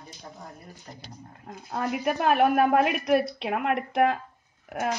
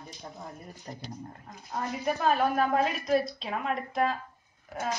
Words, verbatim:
ആദ്യത്തെ പാല് ഒന്നാം പാൽ എടുത്ത് വെക്കണം. അടുത്ത